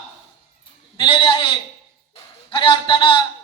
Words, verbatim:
दिलेली आहे. खऱ्या अर्थानं